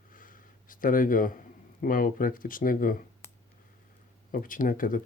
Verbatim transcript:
starego, mało praktycznego obcinaka do